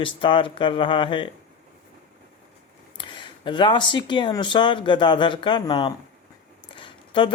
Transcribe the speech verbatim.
विस्तार कर रहा है। राशि के अनुसार गदाधर का नाम।